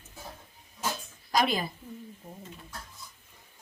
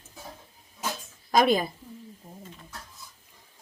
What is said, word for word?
அப்படியா?